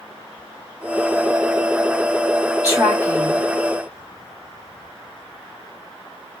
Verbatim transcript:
Tracking.